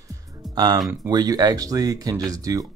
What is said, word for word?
um, where you actually can just do